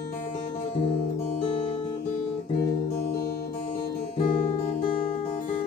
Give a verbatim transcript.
(no speech)